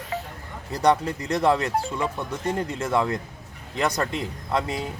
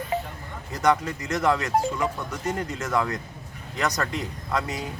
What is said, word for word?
हे दाखले दिले जावेत, सुलभ पद्धतीने दिले जावेत यासाठी आम्ही